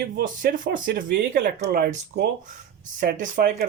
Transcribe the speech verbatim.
वो सिर्फ और सिर्फ वीक इलेक्ट्रोलाइट्स को सेटिस्फाई कर